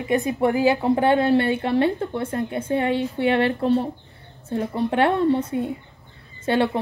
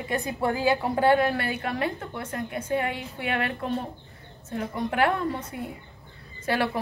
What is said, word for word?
Que si podía comprar el medicamento, pues aunque sea ahí fui a ver cómo se lo comprábamos y se lo compramos.